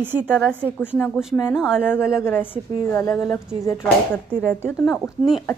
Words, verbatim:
इसी तरह से कुछ ना कुछ मैं ना अलग अलग रेसिपीज़, अलग अलग चीज़ें ट्राई करती रहती हूँ, तो मैं उतनी